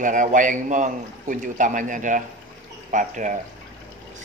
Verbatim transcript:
Wayang ini memang kunci utamanya adalah pada